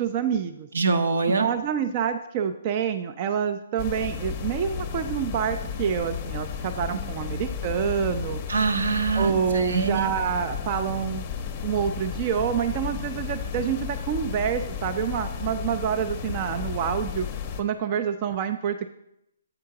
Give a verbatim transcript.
Dos amigos. Então Joia. as amizades que eu tenho, elas também e mesma coisa no barco que eu, assim, elas casaram com um americano, Ah, ou sei. já falam um outro idioma, então às vezes a ge a gente até conversa, sabe, uma umas umas horas, assim, na no áudio, quando a conversação vai em portu